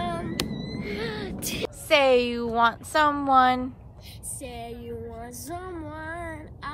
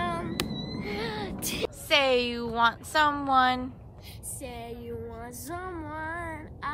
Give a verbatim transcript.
Say you want someone. Say you want someone.